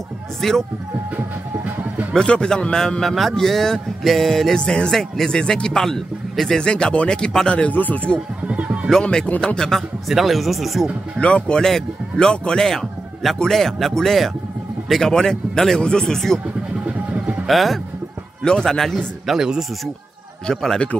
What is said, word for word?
Zéro. Monsieur le Président, m'a bien les, les zinzins, les zinzins qui parlent, les zinzins gabonais qui parlent dans les réseaux sociaux. Leur mécontentement, c'est dans les réseaux sociaux. Leur collègue, leur colère, la colère, la colère des Gabonais dans les réseaux sociaux. Hein? Leurs analyses dans les réseaux sociaux. Je parle avec le